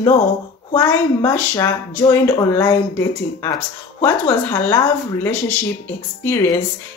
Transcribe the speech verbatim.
know why Marsha joined online dating apps. What was her love relationship experience